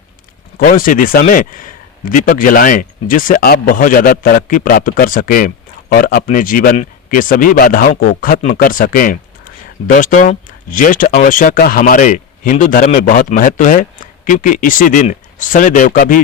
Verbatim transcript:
कौन सी दिशा में दीपक जलाएं जिससे आप बहुत ज़्यादा तरक्की प्राप्त कर सकें और अपने जीवन के सभी बाधाओं को खत्म कर सकें। दोस्तों, ज्येष्ठ अमावस्या का हमारे हिंदू धर्म में बहुत महत्व है, क्योंकि इसी दिन शनिदेव का भी